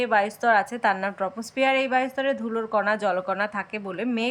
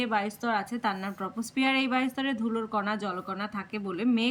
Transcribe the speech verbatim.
বায়ুস্তর আছে তার নাম ট্রপোস্ফিয়ার। এই বায়ুস্তরে ধুলোর কণা জলকণা থাকে বলে মেঘ